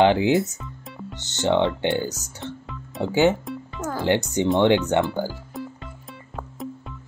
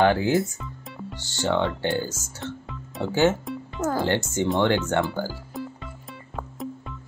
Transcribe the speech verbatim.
R is shortest. Okay, let's see more example.